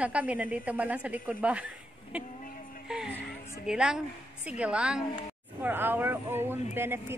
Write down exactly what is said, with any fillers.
Kami nandito malang sa likod ba? Sige lang, sige lang. For our own benefit